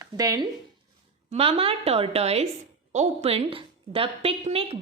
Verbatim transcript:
Then Mama Tortoise opened the picnic